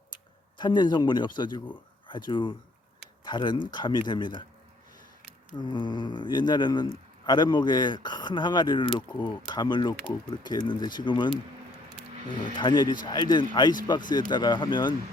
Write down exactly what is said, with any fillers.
탄닌 성분이 없어지고 아주 다른 감이 됩니다. 음, 옛날에는 아랫목에 큰 항아리를 넣고 감을 넣고 그렇게 했는데 지금은 어, 단열이 잘 된 아이스박스에다가 하면